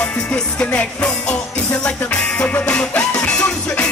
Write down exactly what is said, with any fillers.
to disconnect from all intellect, the rhythm effect. As soon as you're in